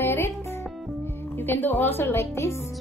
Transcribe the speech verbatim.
it. You can do also like this.